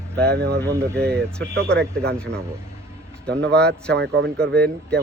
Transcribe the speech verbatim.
তাই আমি আমার বন্ধুকে ছোট্ট করে একটা গান শোনাবো। ধন্যবাদ, সবাই কমেন্ট করবেন।